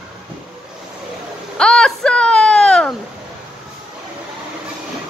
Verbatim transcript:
Awesome!